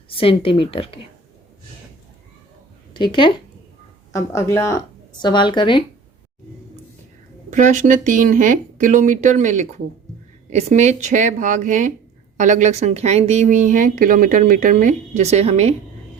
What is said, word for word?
Centimetre के। ठीक है, अब अगला सवाल करें। प्रश्न तीन है, किलोमीटर में लिखो। इसमें छह भाग हैं, अलग अलग संख्याएं दी हुई हैं किलोमीटर मीटर में, जिसे हमें